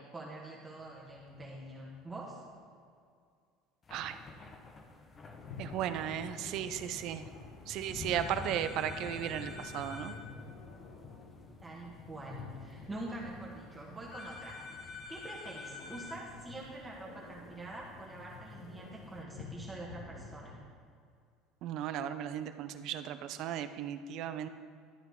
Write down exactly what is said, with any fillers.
Ponerle todo el empeño. ¿Vos? Ay, es buena, ¿eh? Sí, sí, sí. Sí, sí, aparte, ¿para qué vivir en el pasado, no? Tal cual. Nunca mejor dicho. Voy con otra. ¿Qué preferís? ¿Usar siempre la ropa transpirada o lavarte los dientes con el cepillo de otra persona? No, lavarme los dientes con el cepillo de otra persona, definitivamente.